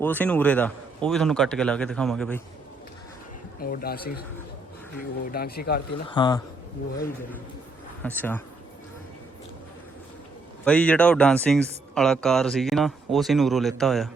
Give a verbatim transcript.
ਉਹ ਸੀ ਨੂਰੇ ਦਾ, ਉਹ ਵੀ ਤੁਹਾਨੂੰ ਕੱਟ ਕੇ ਲਾ ਕੇ ਦਿਖਾਵਾਂਗੇ भाई। ਉਹ डांसिंग वो डांसिंग करती ना, हाँ वो है इधर ही। अच्छा भाई ਜਿਹੜਾ ਉਹ ਡਾਂਸਿੰਗ ਵਾਲਾ ਕਾਰ ਸੀਗੀ ਨਾ, ਉਹ ਸੀ ਨੂਰੋਂ ਲਿੱਤਾ ਹੋਇਆ।